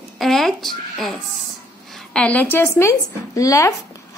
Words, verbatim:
H S. L H S means left